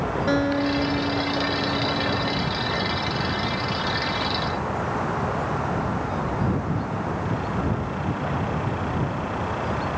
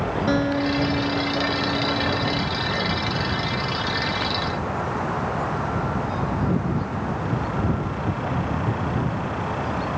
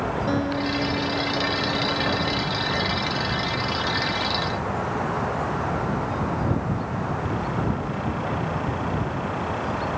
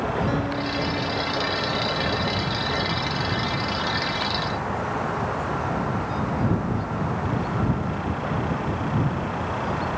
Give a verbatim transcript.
(no speech)